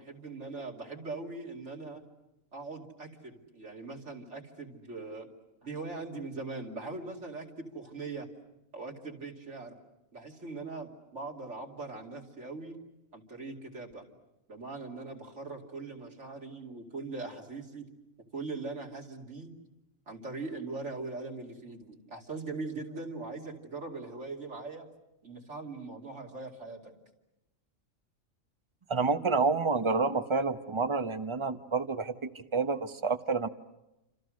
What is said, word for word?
باحب إن أنا باحب أوي إن أنا أقعد أكتب، يعني مثلًا أكتب آه، دي هواية عندي من زمان، باحاول مثلًا أكتب أغنية أو أكتب بيت شعر، باحس إن أنا باقدر أعبّر عن نفسي أوي عن طريق الكتابة، بمعنى إن أنا باخرّج كل مشاعري وكل أحاسيسي وكل اللي أنا حاسس بيه عن طريق الورقة والقلم اللي في إيدي، إحساس جميل جدًا وعايزك تجرّب الهواية دي معايا، لإن فعلًا الموضوع هيغيّر حياتك. أنا ممكن أقوم وأجربها فعلا في مرة، لأن أنا برضو بحب الكتابة، بس أكتر أنا